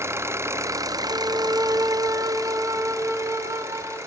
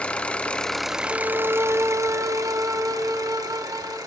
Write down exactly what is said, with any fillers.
(no speech)